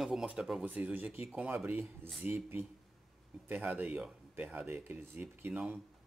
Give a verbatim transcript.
Eu vou mostrar para vocês hoje aqui como abrir zip emperrado aí, ó. Emperrado aí, aquele zip que não